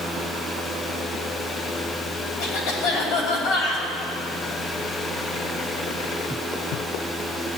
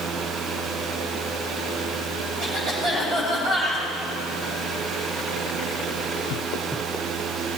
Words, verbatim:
(no speech)